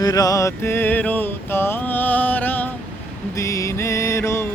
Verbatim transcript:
রাতেরও তারা দিনেরও